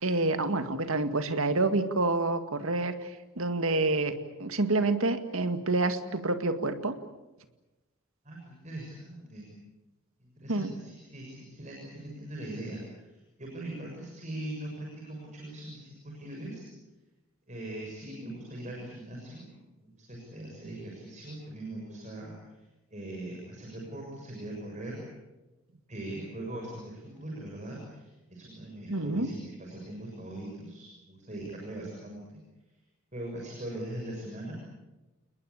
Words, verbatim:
eh, ah, bueno, aunque también puede ser aeróbico, correr, donde simplemente empleas tu propio cuerpo. Ah, qué interesante, interesante. Mm. Sí, sí, sí, sí, le sí le entiendo la idea. Yo por mi parte sí no practico mucho de esos de tiempos libres. Eh, sí, me gusta ir al gimnasio, me gusta, este, hacer ejercicio, también me gusta, eh, hacer deporte, salir a correr. Eh, juego bastante fútbol, la verdad, es uno de mis hobbies y mis Ujú. pasatiempos favoritos. Me gusta dedicarle bastante. Juego casi todos los días de la semana.